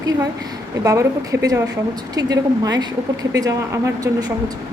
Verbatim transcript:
কী হয়, এই বাবার ওপর খেপে যাওয়া সহজ, ঠিক যেরকম মায়ের ওপর খেপে যাওয়া আমার জন্য সহজ।